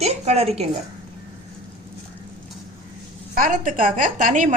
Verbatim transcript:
கிளறிக்கங்க. காரத்துக்காக தனி